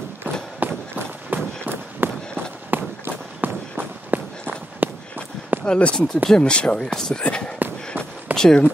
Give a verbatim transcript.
I listened to Jim's show yesterday. Jim